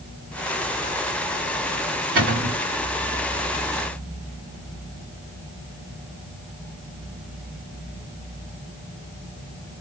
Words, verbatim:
(no speech)